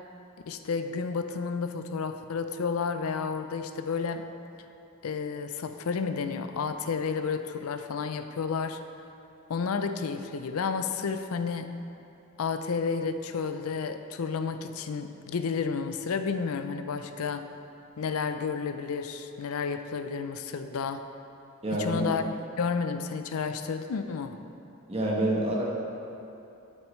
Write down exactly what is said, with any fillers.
işte gün batımında fotoğraflar atıyorlar veya orada işte böyle e, safari mi deniyor? A T V ile böyle turlar falan yapıyorlar. Onlar da keyifli gibi ama sırf hani A T V ile çölde turlamak için gidilir mi Mısır'a bilmiyorum. Hani başka neler görülebilir, neler yapılabilir Mısır'da. Hiç onu Yani daha görmedim. Sen hiç araştırdın mı? yani ben ara-